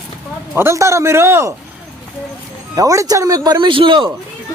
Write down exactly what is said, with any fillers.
వదులుతారా మీరు? ఎవడిచ్చారు మీకు పర్మిషన్లు?